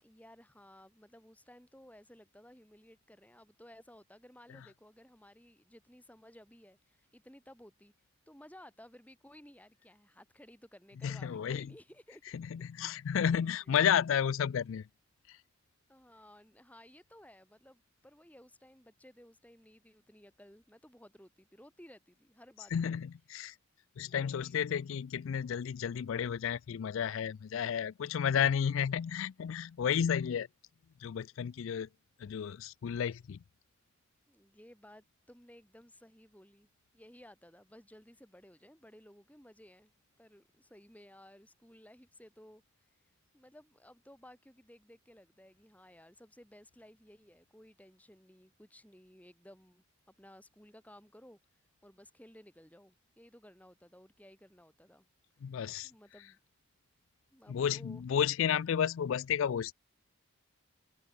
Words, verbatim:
यार हाँ, मतलब उस टाइम तो ऐसे लगता था ह्यूमिलिएट कर रहे हैं। अब तो ऐसा होता, अगर मान लो देखो, अगर हमारी जितनी समझ अभी है इतनी तब होती तो मजा आता। फिर भी कोई नहीं यार, क्या है, हाथ खड़ी तो करने करवा ली, कोई वही नहीं। मजा आता है वो सब करने में। हाँ न- हाँ, ये तो है मतलब। पर वही है, उस टाइम बच्चे थे, उस टाइम नहीं थी उतनी अकल। मैं तो बहुत रोती थी, रोती रहती थी हर बात पे। उस टाइम सोचते थे कि कितने जल्दी जल्दी बड़े हो जाएं, फिर मजा है, मजा है, कुछ मजा नहीं है। वही सही है, जो बचपन की जो जो स्कूल लाइफ थी। ये बात तुमने एकदम सही बोली। यही आता था, बस जल्दी से बड़े हो जाएं, बड़े लोगों के मजे हैं। पर सही में यार, स्कूल लाइफ से तो मतलब अब तो बाकियों की देख देख के लगता है कि हाँ यार, सबसे बेस्ट लाइफ यही है। कोई टेंशन नहीं, कुछ नहीं, एकदम अपना स्कूल का काम करो और बस खेलने निकल जाओ। यही तो करना होता था, और क्या ही करना होता था। बस मतलब अब बोझ तो बोझ के नाम पे बस वो बस्ते का बोझ।